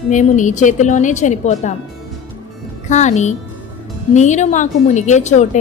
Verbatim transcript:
మేము నీ చేతిలోనే చనిపోతాం. కానీ నీరు మాకు మునిగే చోటే